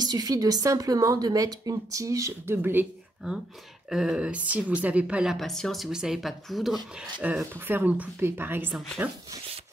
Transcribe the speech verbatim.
Il suffit de simplement de mettre une tige de blé. Hein. Euh, si vous n'avez pas la patience, si vous ne savez pas coudre, euh, pour faire une poupée par exemple. Hein.